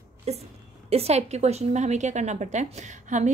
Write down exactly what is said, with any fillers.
इस इस टाइप के क्वेश्चन में हमें क्या करना पड़ता है, हमें